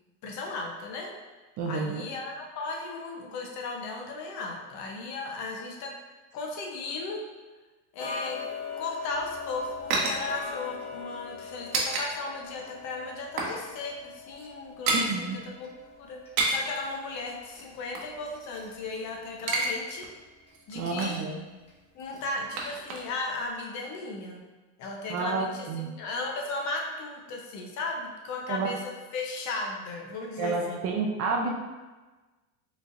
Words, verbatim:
Pressão alta, né. Aham. Aí ela não pode muito, o colesterol dela também é alto. Aí a a gente tá conseguindo, eh, cortar aos poucos, porque ela achou uma nutricionista pra passar uma dieta pra ela, uma dieta mais seca, assim, grossa, muita gordura. Só que ela é uma mulher de cinquenta e poucos anos, e aí ela tem aquela mente de que Aham. não tá, tipo assim, a a vida é minha. Ela tem aquela Ah, mente assim, sim. ela é uma pessoa matuta, assim, sabe, com a cabeça Ela fechada, vamos dizer Ela assim. tem hábi